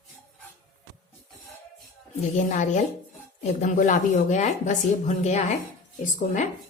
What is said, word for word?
देखिए नारियल एकदम गुलाबी हो गया है, बस ये भुन गया है। इसको मैं